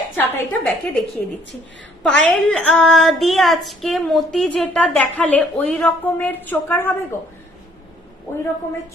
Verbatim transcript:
চাটাইটা ব্যাকে দেখিয়ে দিচ্ছি। পায়েল দিয়ে আজকে মতি যেটা দেখালে ওই রকমের চোকার হবে গো, ওই রকমের